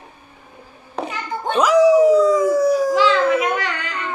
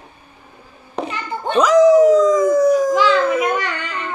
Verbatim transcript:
Satu. Wow.